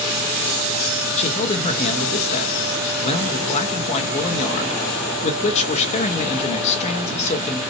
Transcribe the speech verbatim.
She held in her hand the distaff, wound with black and white woolen yarn, with which were sparingly intermixed strands of silken